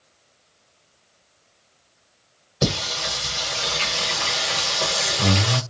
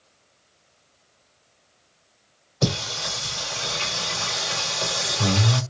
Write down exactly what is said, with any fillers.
Mhm.